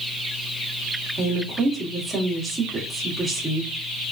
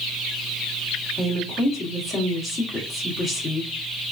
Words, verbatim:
I am acquainted with some of your secrets, you perceive.